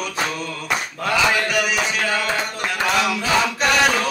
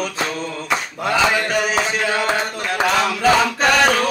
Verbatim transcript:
भारत देश राम राम करो।